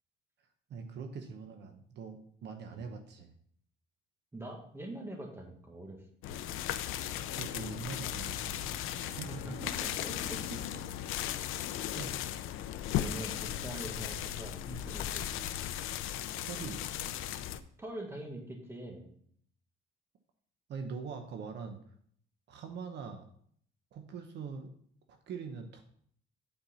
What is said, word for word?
아니, 그렇게 질문하면 너 많이 안 해봤지? 나? 옛날에 해봤다니까, 어렸을 때. 그것도 육 년 전인데. 왜냐면 직장에서 해서 그래도 털이, 털 당연히 있겠지. 아니, 너가 아까 말한 하마나 코뿔소, 코끼리는 털,